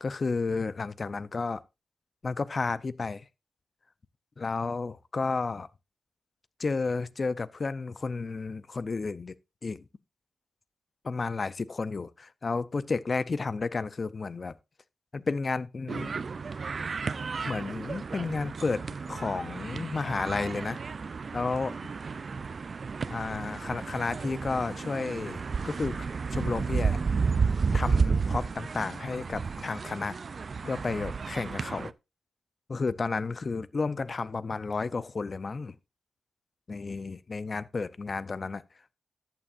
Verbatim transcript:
ก็คือหลังจากนั้นก็ มันก็พาพี่ไป แล้วก็ เจอ เจอกับเพื่อนคน คนอื่น ๆ ด อีก ประมาณหลายสิบคนอยู่ แล้วพรอเจกต์แรกที่ทำด้วยกันคือเหมือนแบบ มันเป็นงาน อืม เหมือนเป็นงานเปิดของมหาลัยเลยนะ แล้ว อ่า คณะ คณะพี่ก็ช่วย ก็คือชมรมพี่อะทำ พร็อป ต่าง ๆ ให้กับทางคณะ เพื่อไปแบบแข่งกับเขา ก็คือตอนนั้นคือร่วมกันทำประมาณ ร้อย กว่าคนเลยมั้ง ใน ในงานเปิดงานตอนนั้นน่ะ